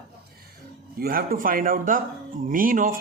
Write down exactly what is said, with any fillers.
You have to find out the mean of